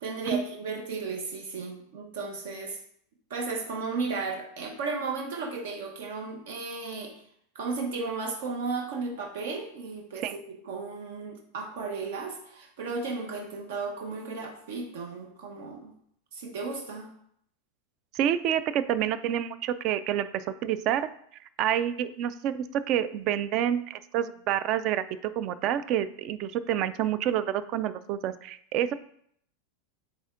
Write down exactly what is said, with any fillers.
Tendría que invertirle, sí, sí. Entonces, pues es como mirar, eh, por el momento lo que te digo, quiero eh, como sentirme más cómoda con el papel y pues Sí. seguir con acuarelas, pero yo nunca he intentado como el grafito, como si te gusta. Sí, fíjate que también no tiene mucho que, que lo empezó a utilizar. Hay, no sé si has visto que venden estas barras de grafito como tal, que incluso te manchan mucho los dedos cuando los usas. Eso